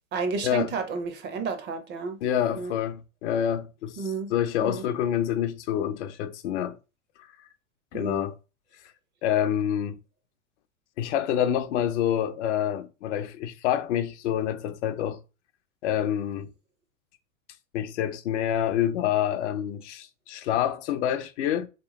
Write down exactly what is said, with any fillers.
eingeschränkt Ja. hat und mich verändert hat, ja. Ja, Mhm. voll. Ja, ja. Das Mhm. solche Mhm. Auswirkungen sind nicht zu unterschätzen, ja. Genau. Ähm, ich hatte dann noch mal so, äh, oder ich, ich frage mich so in letzter Zeit auch ähm, mich selbst mehr über ähm, Sch- Schlaf zum Beispiel.